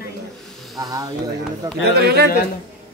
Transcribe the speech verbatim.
Ajá, ayúdale a tocar.